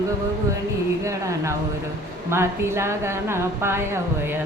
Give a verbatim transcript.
गवळीगळा नावर माती लागाना पायावया